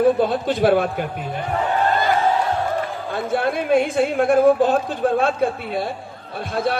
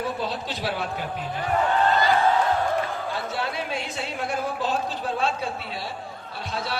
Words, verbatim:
वो बहुत कुछ बर्बाद करती है, अनजाने में ही सही मगर वो बहुत कुछ बर्बाद करती है। और हजार